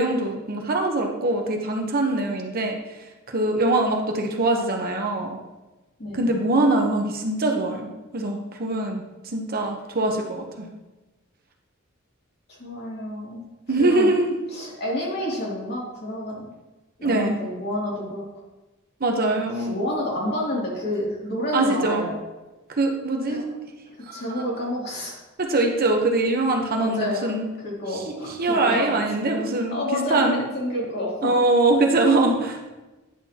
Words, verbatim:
내용도 뭔가 사랑스럽고 되게 당찬 내용인데 그 영화 음악도 되게 좋아하시잖아요. 네. 근데 모아나 음악이 진짜 좋아요. 그래서 보면 진짜 좋아하실 것 같아요. 좋아요. 애니메이션 음악 들어간 네. 모아나도 그렇고. 맞아요. 모아나도 안 봤는데 그 노래는 아시죠? 알아요. 그 뭐지? 제목을 까먹었어. 그쵸, 있죠. 그 되게 유명한 단어인데 무슨 그거 히어라임 아닌데 무슨 어, 비슷한 그거. 어, 그쵸.